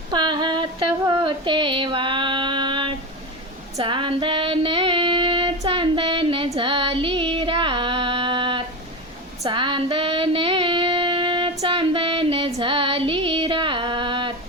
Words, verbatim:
पाहत होते वाट, चांदन चांदन झाली रात, चांदन चांदन झाली रात.